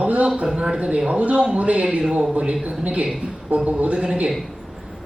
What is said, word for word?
ಯಾವುದೋ ಕರ್ನಾಟಕದ ಯಾವುದೋ ಮೂಲೆಯಲ್ಲಿರುವ ಒಬ್ಬ ಲೇಖಕನಿಗೆ, ಒಬ್ಬ ಓದುಗನಿಗೆ